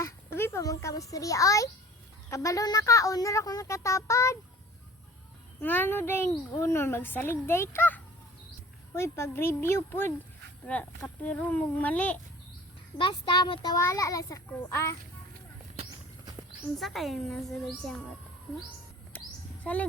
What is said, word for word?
Sabi pa mong kamusturya, oy. Kabalo na ka, honor ako nakatapad. Ngano dahil honor, magsalig day ka. Uy, pag-review po, kapiro mong mali. Basta matawala lang sa kuha. Unsa kayong nasulod siyang oto? Salig.